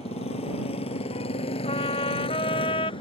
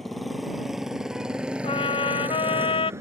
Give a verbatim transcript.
(no speech)